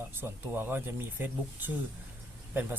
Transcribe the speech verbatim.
ส่วนตัวก็จะมี Facebook ชื่อเป็นภา